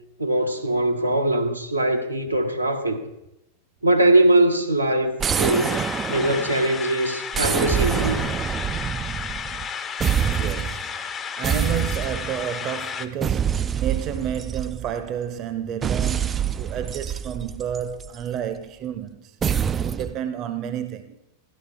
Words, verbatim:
about small problems like heat or traffic. But animals' life under challenges at the same time. Yes. Animals are tou- tough because nature made them fighters and they learn to adjust from birth, unlike humans, who depend on many things.